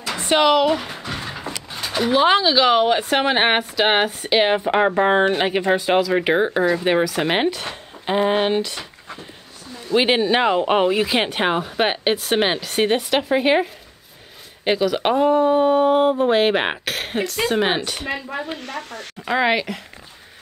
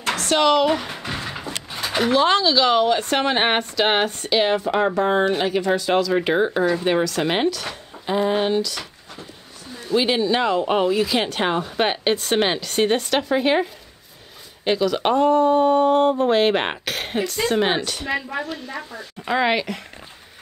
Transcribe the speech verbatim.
So long ago, someone asked us if our barn, like if our stalls were dirt or if they were cement, and we didn't know. Oh, you can't tell, but it's cement. See this stuff right here? It goes all the way back. It's cement. cement. Why wouldn't that part? All right.